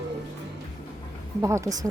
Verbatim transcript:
Багато